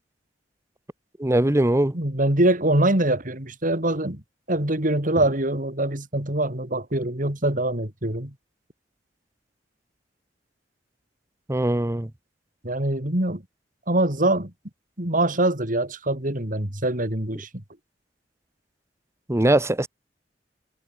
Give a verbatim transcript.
Ne bileyim oğlum. Ben direkt online da yapıyorum işte. Bazen evde görüntülü arıyor. Orada bir sıkıntı var mı? Bakıyorum. Yoksa devam ediyorum. Hmm. Yani bilmiyorum. Ama zam maaş azdır ya. Çıkabilirim ben. Sevmedim bu işi. Ne,